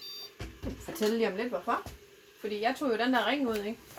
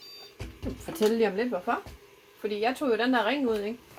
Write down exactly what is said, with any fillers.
Fortæl lige om lidt, hvorfor. Fordi jeg tog jo den der ring ud, ikke?